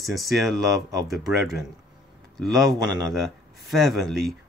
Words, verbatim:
sincere love of the brethren. Love one another fervently